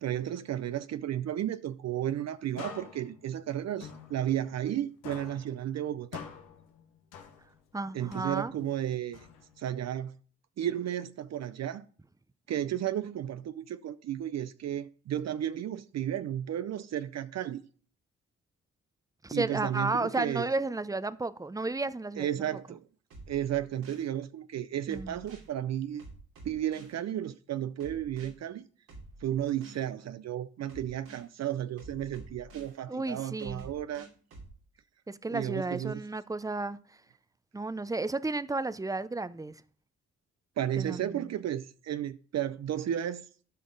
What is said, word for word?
Pero hay otras carreras que, por ejemplo, a mí me tocó en una privada porque esa carrera la había ahí o en la Nacional de Bogotá. Entonces era Ajá. como de, o sea, ya irme hasta por allá, que de hecho es algo que comparto mucho contigo y es que yo también vivo, vivo en un pueblo cerca a Cali y Ser- pues también Ajá, o como sea, no que, vives en la ciudad tampoco. No vivías en la ciudad tampoco. exacto, exacto, entonces digamos como que ese Mm. paso para mí vivir en Cali, los- cuando pude vivir en Cali, fue una odisea, o sea, yo mantenía cansado, o sea, yo se me sentía como Uy, fatigado a toda sí. hora, Es que y las digamos que ciudades eso son una es- cosa. No, no sé. Eso tienen todas las ciudades grandes. Que parece ser porque son. pues en mi- vea, dos ciudades